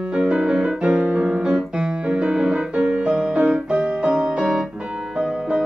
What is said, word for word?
(no speech)